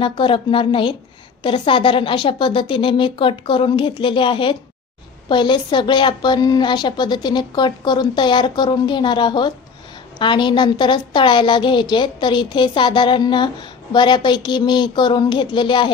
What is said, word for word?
करपणार नाहीत. तर साधारण अशा पद्धतीने मी कट करून घेतलेले आहेत. पहिले सगळे आपण अशा पद्धतीने कट करून तयार करून घेणार आहोत आणि नंतरच तळायला घ्यायचे. तर इथे साधारण बऱ्यापैकी मी करून घेतलेले आहे.